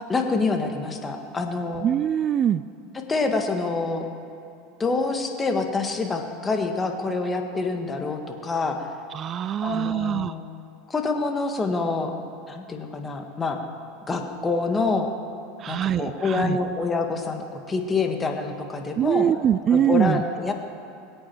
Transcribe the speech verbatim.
楽にはなりました。あうーの、ん。例えばその、どうして私ばっかりがこれをやってるんだろうとか、あああ。の、子供のその、なんていうのかな、ま、学校のなんかはいこう親はい。の親御さんとこう PTA みたいなのとかでうーん、も、うそのボランーん。ティア